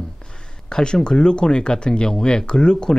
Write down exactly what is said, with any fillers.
칼슘 글루코네이트 같은 경우에 글루코네이트